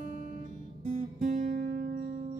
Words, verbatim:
(no speech)